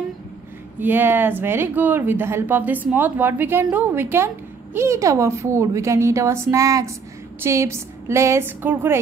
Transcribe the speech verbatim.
Yes, very good. With the help of this mouth, what we can do? We can eat our food. We can eat our snacks, chips, Lays, Kurkure.